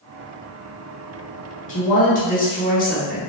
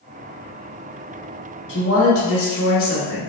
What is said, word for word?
He wanted to destroy something.